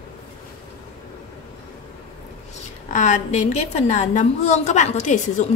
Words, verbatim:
À, đến cái phần à, nấm hương, các bạn có thể sử dụng